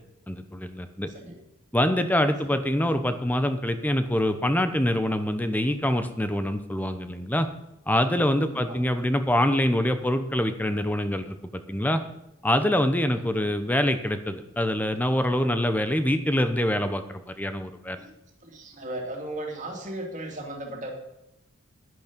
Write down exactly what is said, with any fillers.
அந்த தொழில்ல இருந்து. சரி. வந்துட்டு அடுத்து பார்த்தீங்கன்னா, ஒரு பத்து மாதம் கழித்து எனக்கு ஒரு பன்னாட்டு நிறுவனம் வந்து இந்த இ-காமர்ஸ் நிறுவனம்னு சொல்லுவாங்க இல்லைங்களா? அதுல வந்து ஆமா. பார்த்தீங்க அப்படின்னா, இப்போ ஆன்லைன் வழியா பொருட்கள விக்கிற நிறுவனங்கள் இருக்கு பார்த்தீங்களா? அதுல வந்து எனக்கு ஒரு வேலை கிடைத்தது. அதுல நான் ஓரளவு நல்ல வேலை. வீட்டில இருந்தே வேலை பார்க்குற மாரியான ஒரு வேலை. அது உங்களுடைய ஆசிரியர் தொழில் சம்பந்தப்பட்ட